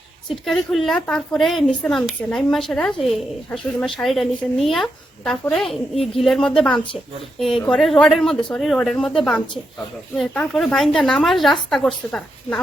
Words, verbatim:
সিটকারি খুললা তারপরে নিচে নামছে নাইমা সেরা শাশুড়ি মার শাড়িটা নিচে নিয়ে তারপরে গিলের মধ্যে বাঁধছে ঘরের রডের মধ্যে সরি রডের মধ্যে বাঁধছে তারপরে বাইন্দা নামার রাস্তা করছে তারা